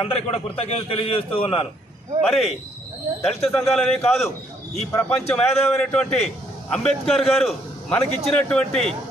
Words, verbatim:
అందరికీ కూడా కృతజ్ఞతలు తెలియజేస్తూ ఉన్నాను. మరి దళిత సంఘాలనే కాదు, ఈ ప్రపంచ మేధావైనటువంటి అంబేద్కర్ గారు మనకిచ్చినటువంటి